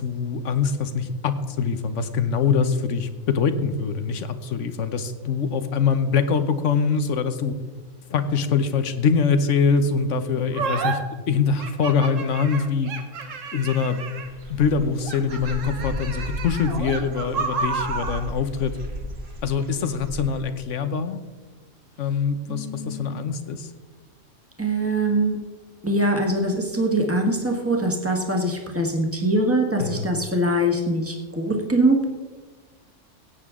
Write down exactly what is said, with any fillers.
du Angst hast, nicht abzuliefern, was genau das für dich bedeuten würde, nicht abzuliefern, dass du auf einmal 'n Blackout bekommst oder dass du faktisch völlig falsche Dinge erzählst und dafür, ich weiß nicht, hinter vorgehaltener Hand wie in so 'ner Bilderbuchszene, die man im Kopf hat, dann so getuschelt wird über über dich, über deinen Auftritt. Also, ist das rational erklärbar, ähm, was was das für 'ne Angst ist? Ähm, ja, also das ist so die Angst davor, dass das, was ich präsentiere, dass ich Mhm. das vielleicht nicht gut genug